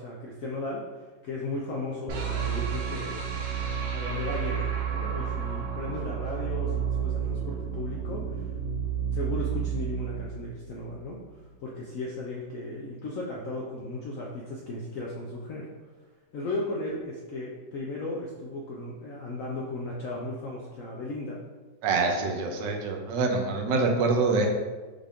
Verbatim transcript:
O sea, Cristian Nodal, que es muy famoso, que a donde va bien, y si prendes la radio o si te subes al transporte público, seguro escuchas mínimo una canción de Cristian Nodal, ¿no? Porque sí es alguien que incluso ha cantado con muchos artistas que ni siquiera son su género. El rollo con él es que primero estuvo con, andando con una chava muy famosa que se llama Belinda. Ah, sí, yo sé, yo, bueno, no me recuerdo de